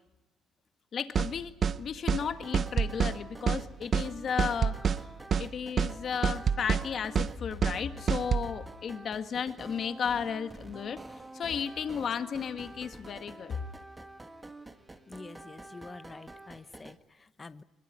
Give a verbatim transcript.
Like we we should not eat regularly because it is uh, it is uh, fatty acid food, right? So it doesn't make our health good. So eating once in a week is very good. Yes, yes, you are right. I said.